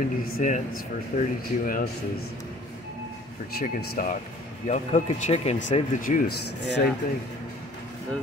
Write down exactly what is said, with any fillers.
seventy cents for thirty-two ounces for chicken stock. Y'all cook a chicken, save the juice. Yeah. Same thing.